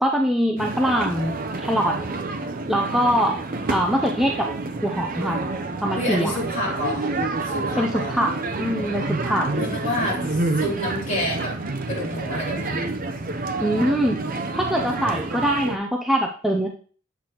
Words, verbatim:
ก็จะมีมันฝรั่งแครอทแล้วก็มะเขือเทศกับหัวหอมค่ะประมาณสี่อย่างเป็นซุปผักเป็นซุปผักว่าซุปน้ำแกงกับกระดูกหมูอะไรแบบนี้อืมถ้าเกิดจะใส่ก็ได้นะก็แค่แบบเติม